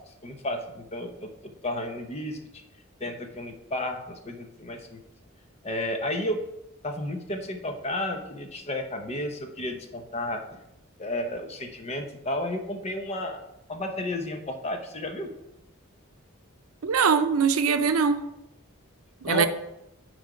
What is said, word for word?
Isso fica muito fácil. Então, eu estou trabalhando em Biscuit, tento aqui um Link Park, umas coisas mais simples. É, aí eu estava muito tempo sem tocar, eu queria distrair a cabeça, eu queria descontar é, os sentimentos e tal. Aí eu comprei uma, uma bateriazinha portátil, você já viu? Não, não cheguei a ver, não. Ela é